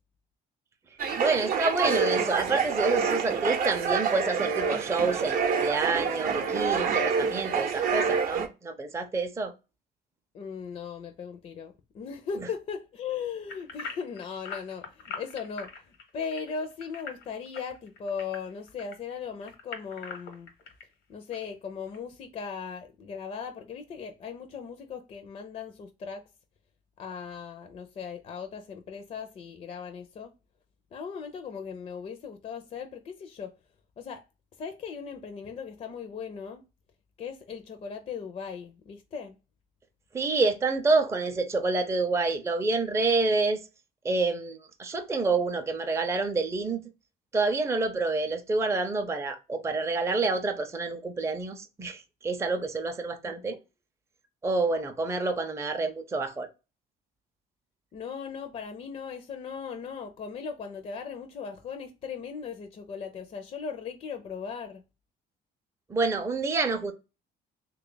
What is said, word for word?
Bueno, está bueno eso. Aparte, si vos sos actriz, también puedes hacer tipo shows en cumpleaños, quince, casamientos, esas cosas, ¿no? ¿No pensaste eso? Mm, No, me pego un tiro. No, no, no, eso no. Pero sí me gustaría, tipo, no sé, hacer algo más como, mm, no sé, como música grabada, porque viste que hay muchos músicos que mandan sus tracks a, no sé, a, a otras empresas y graban eso. En algún momento como que me hubiese gustado hacer, pero qué sé yo. O sea, ¿sabes que hay un emprendimiento que está muy bueno? Que es el chocolate Dubai, ¿viste? Sí, están todos con ese chocolate Dubai. Lo vi en redes. em, yo tengo uno que me regalaron de Lindt. Todavía no lo probé. Lo estoy guardando para o para regalarle a otra persona en un cumpleaños, que es algo que suelo hacer bastante. O bueno, comerlo cuando me agarre mucho bajón. No, no, para mí no, eso no, no. Comelo cuando te agarre mucho bajón, es tremendo ese chocolate. O sea, yo lo re quiero probar. Bueno, un día nos,